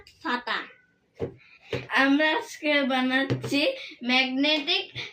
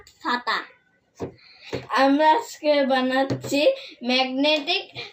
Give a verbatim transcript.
ফাটা। আমরা আজকে বানাচ্ছি ম্যাগনেটিক